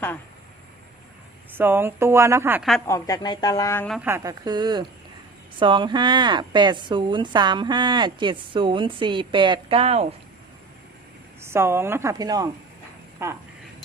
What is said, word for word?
ค่ะสองตัวนะคะคัดออกจากในตารางเนาะค่ะก็คือสองห้าแปดศูนย์สามห้าเจ็ดศูนย์สี่แปดเก้าสองนะคะพี่น้องค่ะ